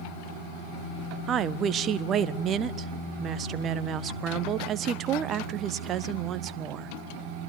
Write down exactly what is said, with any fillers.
"I wish he'd wait a minute," Master Meadow Mouse grumbled as he tore after his cousin once more.